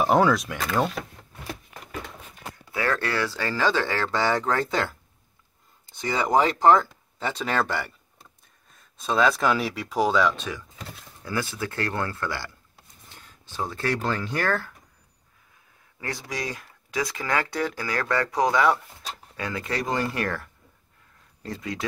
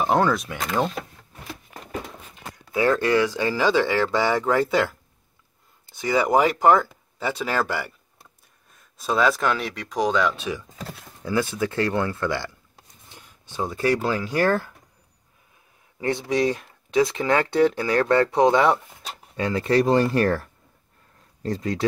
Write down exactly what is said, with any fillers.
owner's manual, there is another airbag right there. See that white part? That's an airbag. So that's going to need to be pulled out too. And this is the cabling for that. So the cabling here needs to be disconnected and the airbag pulled out. And the cabling here needs to be disconnected.